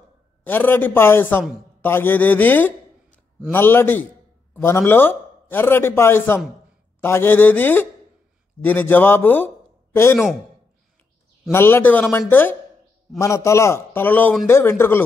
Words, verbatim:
ఎర్రటి పాయసం. తాగేదేది? నల్లటి వనంలో ఎర్రటి పాయసం. తాగేదేది? దీని జవాబు పేను. నల్లటి వనం అంటే మన తల తలలో ఉండే వెంట్రుకలు.